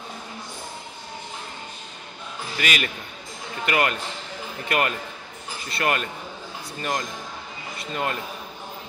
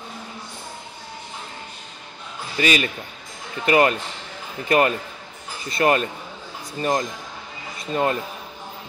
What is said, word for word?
trylika, keturiolika, penkiolika, šešiolika, septyniolika, aštuoniolika.